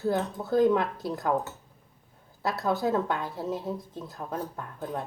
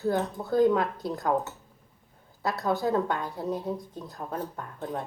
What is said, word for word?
เพื่อบ่เคยมักกินข้าวตักข้าวใส่น้ำปลาฉันเนี่ยฉันกินข้าวกับน้ำปลาเพิ่นว่า